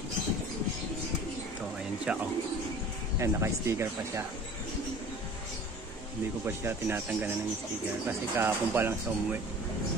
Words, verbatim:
Ito, ayan siya oh. Ayan, naka-sticker pa siya. Hindi ko pa siya tinatanggalan ng sticker kasi kahapon pa lang sa umuwi.